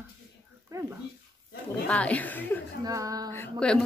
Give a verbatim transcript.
Kuya ba? Tayo. Na, kuya